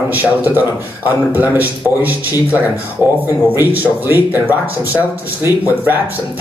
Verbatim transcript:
unsheltered on him, unblemished boys cheek like an orphan who reeks of leek and rocks himself to sleep with raps and